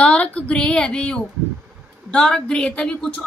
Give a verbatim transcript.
dark grey है वे यो dark grey ते भी कुछ